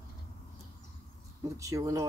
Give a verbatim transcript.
But you and I